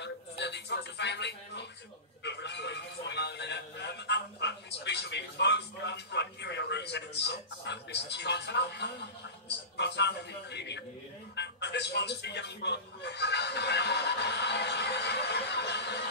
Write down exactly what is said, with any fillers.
They talk to family. Especially both criteria rosettes. This is Rotan. Rotan and this one's for young.